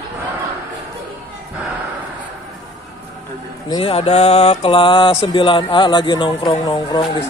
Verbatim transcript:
Nih ada kelas sembilan A lagi nongkrong-nongkrong di